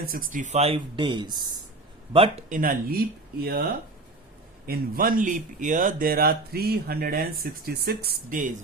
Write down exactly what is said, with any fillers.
sixty-five days. But in a leap year, in one leap year, there are three hundred sixty-six days.